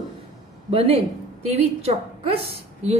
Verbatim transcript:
બને તેવી ચોક્કસ